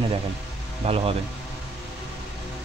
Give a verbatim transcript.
দেখেন ভালো হবে।